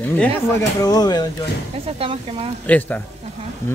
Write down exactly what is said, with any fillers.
Esa fue que probó, don Johnny. Esa está más quemada. Esta. Ajá.